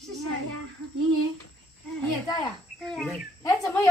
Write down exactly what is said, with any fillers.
是谁呀？莹莹，你也在呀？对呀。哎，怎么有？